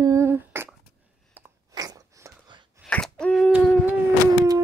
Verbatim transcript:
Mm.